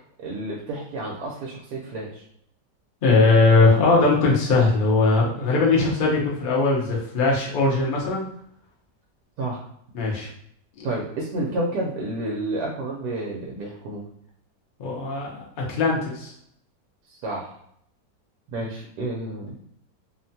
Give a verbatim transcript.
اللي بتحكي عن اصل شخصيه فلاش. اه آه، ده ممكن سهل. هو غالبا ليه شخصيه بيكون في الاول زي فلاش اوريجين مثلا. صح. ماشي. طيب اسم الكوكب اللي الاكواد بي- بيحكموه. هو اتلانتس. صح. ماشي إيه